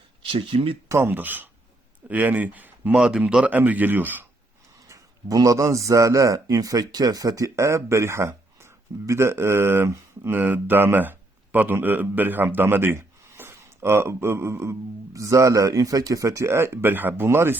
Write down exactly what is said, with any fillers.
çekimi tamdır. Yani madimdar emir geliyor. Bunlardan zale, infekke, feti'e, beriha. Bir de e, e, dame. Pardon, e, beriha, dame değil. E, e, zale, infekke, feti'e, beriha. Bunlar ise